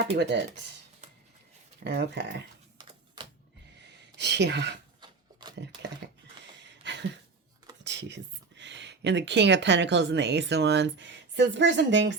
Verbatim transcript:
happy with it. Okay. Yeah. Okay. Jeez. And the King of Pentacles and the Ace of Wands. So this person thinks